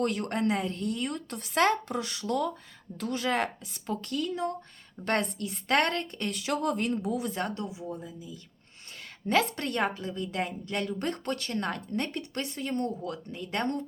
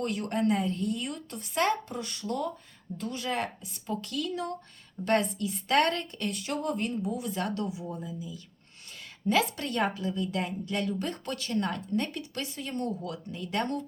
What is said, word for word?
енергією, то все пройшло дуже спокійно, без істерик, з чого він був задоволений. Несприятливий день для любих починань. Не підписуємо угод, не йдемо в